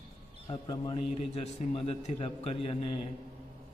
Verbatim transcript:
આ પ્રમાણે ઇરેઝર્સની મદદથી રબ કરી અને